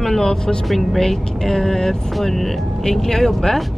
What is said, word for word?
Men nå for spring break eh, for egentlig å jobbe.